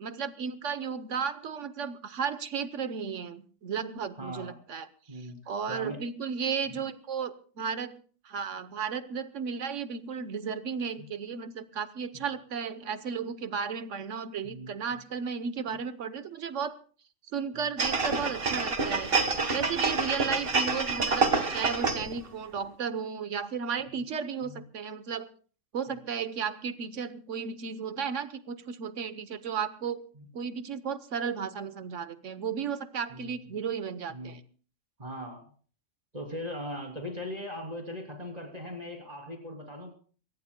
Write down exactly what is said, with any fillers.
मतलब इनका योगदान तो मतलब हर क्षेत्र में ही है लगभग, मुझे हाँ। लगता है। हम्म, और यानी बिल्कुल ये जो इनको भारत, हाँ, भारत रत्न मिला, ये बिल्कुल डिजर्विंग है इनके लिए। मतलब काफी अच्छा लगता है ऐसे लोगों के बारे में पढ़ना और प्रेरित करना। आजकल मैं इन्हीं के बारे में पढ़ रही हूँ, तो मुझे बहुत सुनकर देखकर बहुत अच्छा लगता है। वैसे भी रियल लाइफ हीरोज, मतलब चाहे वो सैनिक हो, डॉक्टर हो, या फिर हमारे टीचर भी हो सकते हैं। मतलब हो सकता है कि आपके टीचर, कोई भी चीज होता है ना कि कुछ कुछ होते हैं टीचर जो आपको कोई भी चीज बहुत सरल भाषा में समझा देते हैं, वो भी हो सकता है आपके लिए एक हीरो ही बन जाते हम्म, हैं। हाँ। तो फिर अ, तो फिर चलिए, अब चलिए खत्म करते हैं। मैं एक आखिरी कोट बता दूं।